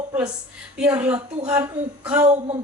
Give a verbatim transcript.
hopeless. Biarlah Tuhan Engkau